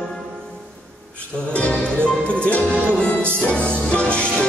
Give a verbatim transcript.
что ты где-то высоко.